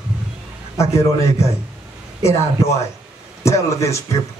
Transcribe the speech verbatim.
I get on that guy and I die. Tell this people